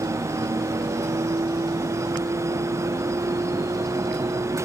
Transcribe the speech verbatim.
(no speech)